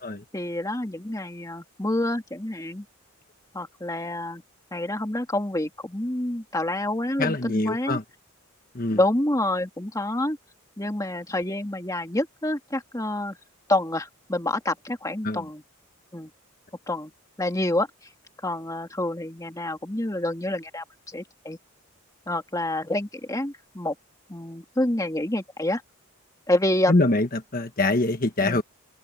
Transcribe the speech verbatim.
Rồi. Thì đó là những ngày, ờ, mưa chẳng hạn, hoặc là ngày đó hôm đó công việc cũng tào lao quá, Khá linh là tinh nhiều, quá. phải hông? Ừm. Đúng rồi, cũng có, nhưng mà thời gian mà dài nhất á chắc, ơ, tuần à, mình bỏ tập chắc khoảng Ừ. tuần, ừm, một tuần là nhiều á. Còn, ờ, thường thì ngày nào cũng như là gần như là ngày nào mình cũng sẽ chạy, hoặc là xen kẽ một ừm, cứ ngày nghỉ ngày chạy á. Tại vì, Nếu ừm mà bạn tập, ờ, chạy vậy thì chạy Ừm. hồi